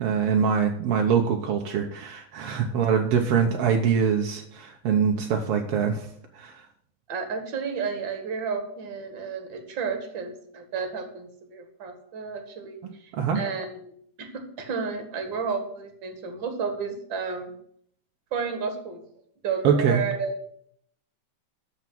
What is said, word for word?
uh, in my my local culture. A lot of different ideas and stuff like that. I, actually, I, I grew up in, in a church because my dad happens to be a pastor, actually, Uh-huh. and I grew up listening to most of these um foreign gospels, Don Okay. Moen,